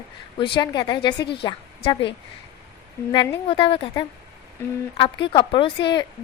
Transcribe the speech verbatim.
वुशियान कहता है जैसे कि क्या? जब ये मेंडिंग होता है वो कहता है आपके कपड़ों से